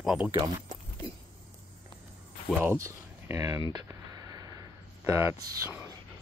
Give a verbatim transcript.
bubble gum welds, and that's